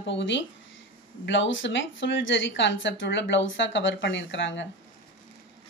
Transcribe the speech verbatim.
போகுதி ப்ளவுஸுமே full zari concept உள்ள ப்ளவுஸாக cover பண்ணியிருக்கிறாங்க.